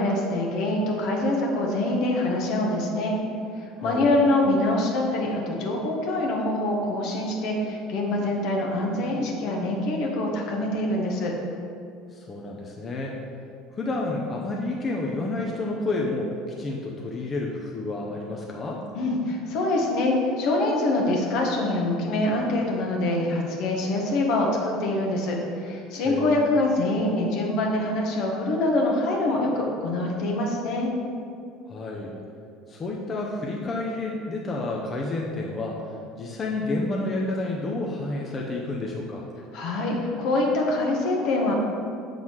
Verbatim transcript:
ですね、原因と改善策を全員で話し合うんですね。マニュアルの見直しだったり、あと情報共有の方法を更新して、現場全体の安全意識や連携力を高めているんです。そうなんですね。普段あまり意見を言わない人の声もきちんと取り入れる工夫はありますか？うん、そうですね。少人数のディスカッションや無記名アンケートなどで発言しやすい場を作っているんです。進行役がへえ。全員で順番で話を振るなどの配慮もよく行われていますね。はい。そういった振り返りで出た改善点は、実際に現場のやり方にどう反映されていくんでしょうか？はい。こういった改善点は